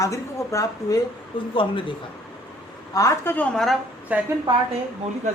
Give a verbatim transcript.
नागरिकों को प्राप्त हुए, उनको हमने देखा। आज का जो हमारा सेकंड पार्ट है मौलिक